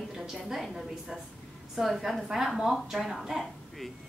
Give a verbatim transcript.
to the gender and the races. So if you want to find out more, join our lab.